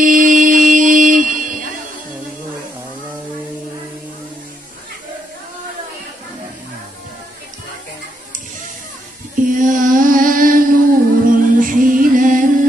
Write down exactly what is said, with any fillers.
Ya